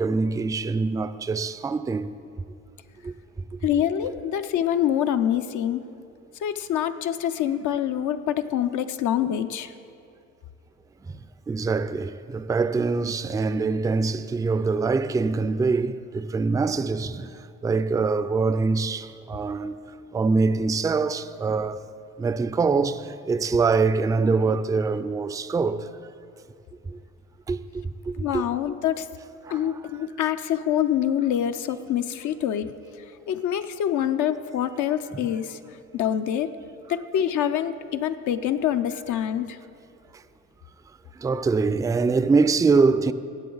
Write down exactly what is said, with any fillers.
Communication, not just hunting. Really? That's even more amazing. So it's not just a simple lure but a complex language. Exactly. The patterns and the intensity of the light can convey different messages, like uh, warnings on, or mating cells, uh, mating calls. It's like an underwater Morse code. Wow, that adds a whole new layers of mystery to it. It makes you wonder what else is down there that we haven't even begun to understand. Totally, and it makes you think.